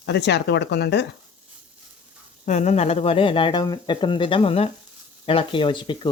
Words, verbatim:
അത് ചേർത്ത് കൊടുക്കുന്നുണ്ട്. ഒന്ന് നല്ലതുപോലെ എല്ലായിടവും എത്തുന്ന വിധം ഒന്ന് ഇളക്കി യോജിപ്പിക്കുക.